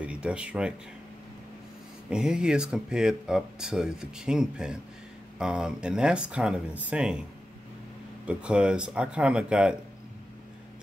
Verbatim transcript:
Lady Deathstrike. And here he is compared up to the Kingpin. Um, and that's kind of insane, because I kind of got